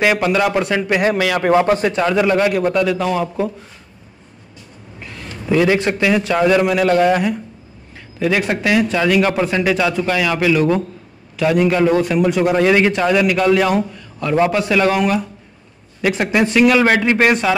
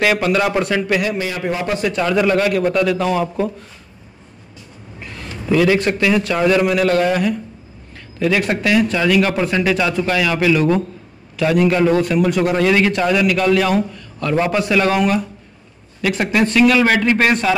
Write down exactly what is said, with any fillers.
हैं पंद्रह परसेंट पे है। मैं यहाँ पे वापस से चार्जर लगा के बता देता हूँ आपको। तो ये देख सकते हैं चार्जर मैंने लगाया है, तो ये देख सकते हैं चार्जिंग का परसेंटेज आ चुका है। यहाँ पे लोगो, चार्जिंग का लोगो सिंबल शो कर रहा है। ये देखिए चार्जर निकाल लिया हूँ और वापस से लगाऊंगा। देख सकते हैं सिंगल बैटरी पे सारा